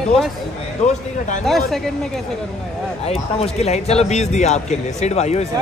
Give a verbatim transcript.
दोस्त दोस्त दस सेकंड में कैसे करूँगा यार, इतना मुश्किल है। चलो बीस दिया आपके लिए, सिट भाई हो इसे।